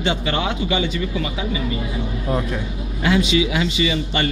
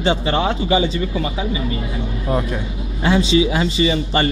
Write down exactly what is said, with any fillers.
عدة قراءات وقال اجيب لكم اقل من مية يعني. اوكي. اهم شيء اهم شيء نطلع